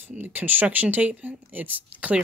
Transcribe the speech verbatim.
construction tape. It's clear